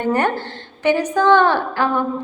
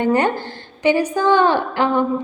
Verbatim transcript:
பெருசாக